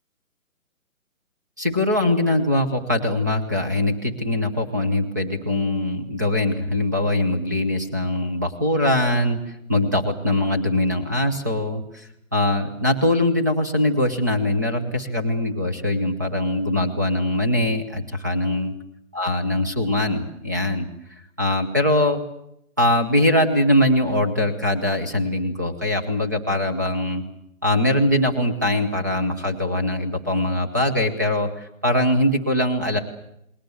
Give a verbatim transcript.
Siguro ang ginagawa ko kada umaga ay nagtitingin ako kung ano yung puwede kong gawin. Halimbawa, yung maglinis ng bakuran, magdakot ng mga dumi ng aso. Ah, natulong din ako sa negosyo namin. Meron kasi kaming negosyo yung parang gumagawa ng mani at saka ng, ah, ng suman, 'yan. Ah, pero, ah, bihira din naman yung order kada isang linggo kaya kumbaga para bang, ah, meron din akong time para makagawa ng iba pang mga bagay pero parang hindi ko lang alam